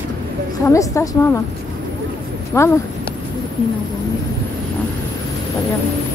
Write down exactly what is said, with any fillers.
¿Dónde estás, mamá? Mamá.